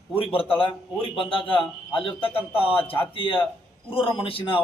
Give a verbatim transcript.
ಊರಿಗೆ ಬರ್ತಾಳೆ. ಊರಿಗೆ ಬಂದಾಗ ಅಲ್ಲಿರ್ತಕ್ಕಂಥ ಜಾತಿಯ ಕ್ರೂರ ಮನುಷ್ಯನ